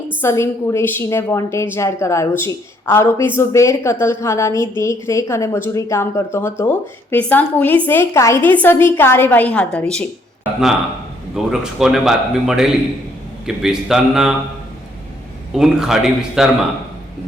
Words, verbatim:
Salim કુરેશીને wanted જાહેર કરાયો છે। આરોપી ઝુબેર કતલખાનાની દેખરેખ અને મજૂરી કામ કરતો હતો। ભેસાણ પોલીસે કાયદેસરની કાર્યવાહી હાથ ધરી છે। ગૌરક્ષકોને બાતમી મળેલી કે ભેસ્તાનના ઊન ખાડી વિસ્તારમાં